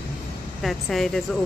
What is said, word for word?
that side is open.